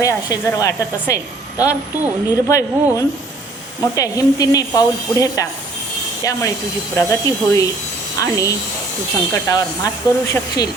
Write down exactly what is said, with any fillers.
असे जर वाटत असेल तर तू निर्भय होऊन मोठ्या हिमतीने पाऊल पुढे टाक. त्यामुळे तुझी प्रगती होईल आणि तू संकटावर मात करू शकशील.